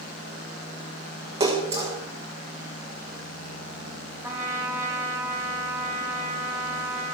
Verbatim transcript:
(no speech)